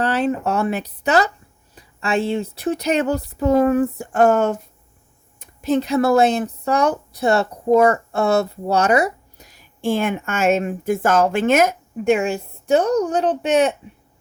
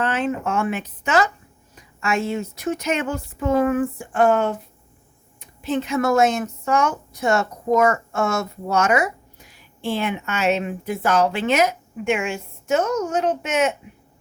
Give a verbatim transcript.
all mixed up. I use two tablespoons of pink Himalayan salt to a quart of water, and I'm dissolving it. There is still a little bit